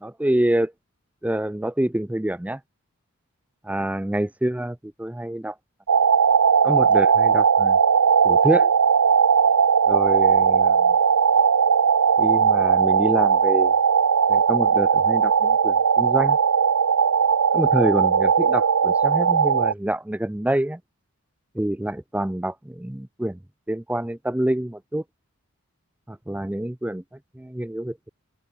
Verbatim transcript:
nó tùy ờ, nó tùy từng thời điểm nhé. À, ngày xưa thì tôi hay đọc, có một đợt hay đọc à, tiểu thuyết. Rồi à, khi mà mình đi làm về thì có một đợt hay đọc những quyển kinh doanh. Có một thời còn còn thích đọc quyển self-help, nhưng mà dạo này gần đây á, thì lại toàn đọc những quyển liên quan đến tâm linh một chút, hoặc là những quyển sách nghiên cứu về